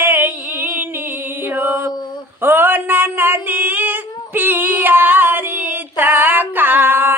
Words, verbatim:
हो ओ ननदी पियारी तका